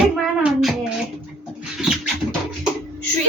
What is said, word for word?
Aman anne. Şu